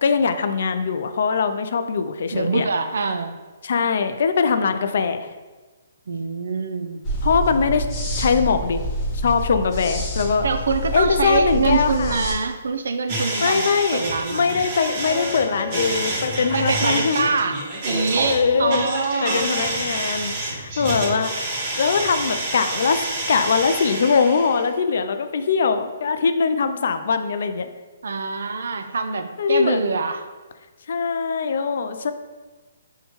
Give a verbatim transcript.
ก็ยังอยากทำงานอยู่เพราะว่าเราไม่ชอบอยู่เฉยๆเนี่ยใช่ก็จะไปทำร้านกาแฟเพราะว่ามันไม่ได้ใช้สมองดิชอบชงกาแฟแล้วก็แต่คุณก็ต้องใช้เงินทุนนะคุณต้องใช้เงินทุนไม่ได้ไม่ได้ไปไม่ได้เปิดร้านเองไปเป็นพนักงานอ๋อไปเป็นพนักงานส่วนว่าแล้วก็ทำแบบกะละกะวันละสี่ชั่วโมงพอแล้วที่เหลือเราก็ไปเที่ยวอาทิตย์นึงทำสามวันอะไรเงี้ยอ่าทำแบบแก้เบื่อใช่โอ้